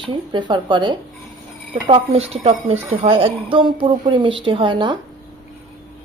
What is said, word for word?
Prefer করে। তো টক মিষ্টি টক মিষ্টি হয়, একদম পুরোপুরি মিষ্টি হয় না।